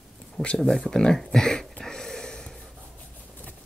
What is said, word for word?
Force it back up in there.